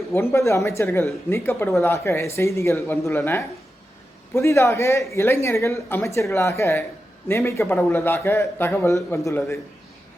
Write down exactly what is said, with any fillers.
ஒன்பது அமைச்சர்கள் நீக்கப்படுவதாக செய்திகள் வந்துள்ளன. புதிதாக இளைஞர்கள் அமைச்சர்களாக நியமிக்கப்பட உள்ளதாக தகவல் வந்துள்ளது.